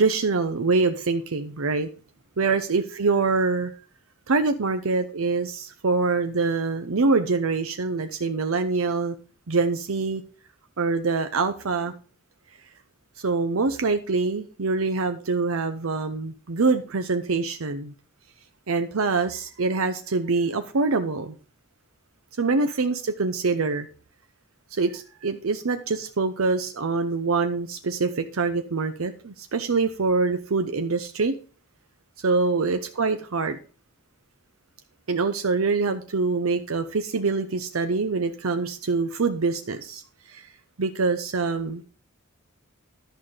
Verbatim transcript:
traditional way of thinking, right? Whereas if your target market is for the newer generation, let's say millennial, Gen Z, or the alpha, so most likely you really have to have um, good presentation, and plus it has to be affordable. So many things to consider. So it's it is not just focused on one specific target market, especially for the food industry. So it's quite hard. And also you really have to make a feasibility study when it comes to food business, because um,